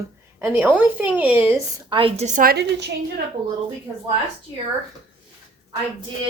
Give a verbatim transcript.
And the only thing is, I decided to change it up a little because last year I did